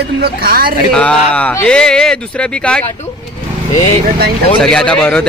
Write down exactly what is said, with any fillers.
तुम लोग खा रहे हो। ए ए दुसरा भी काट। सगळ्याचा बरोबर